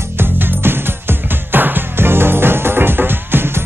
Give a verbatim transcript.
(no speech)